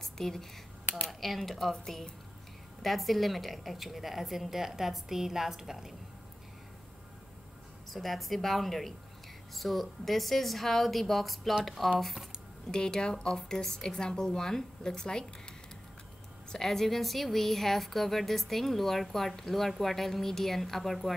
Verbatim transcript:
It's the uh, end of the, that's the limit actually, that as in the, that's the last value. So that's the boundary. So this is how the box plot of data of this example one looks like. So as you can see, we have covered this thing: lower quart lower quartile, median, upper quartile.